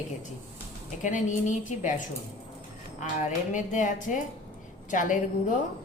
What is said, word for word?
রেখেছি। এখানে নিয়ে নিয়েছি বেসন, আর এর মধ্যে আছে চালের গুঁড়ো,